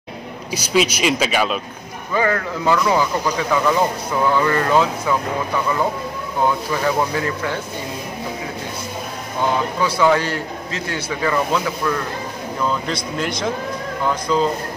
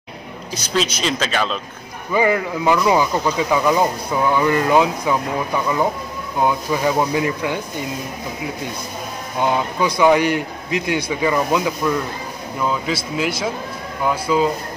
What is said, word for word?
speech in Tagalog? Well, marunong ako kasi Tagalog, so I will learn some more Tagalog uh, to have uh, many friends in the Philippines. Uh, because I witnessed there are wonderful, you know, destination, uh, so